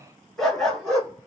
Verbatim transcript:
(no speech)